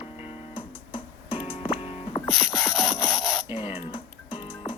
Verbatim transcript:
And